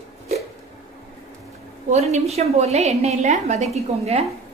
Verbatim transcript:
ஒரு நிமிஷம் போல எண்ணெயில வதக்கிக்கோங்க.